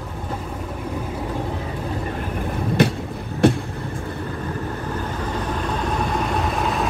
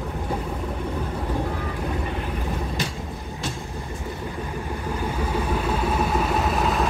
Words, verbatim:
(no speech)